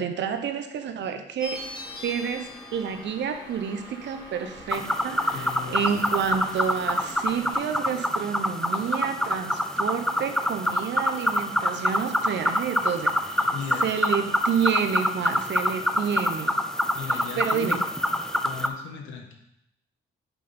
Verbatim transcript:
De entrada tienes que saber que tienes la guía turística perfecta en cuanto a sitios, gastronomía, transporte, comida, alimentación, hospedaje, entonces se le tiene, Juan, se le tiene. Mira, ya Pero dime.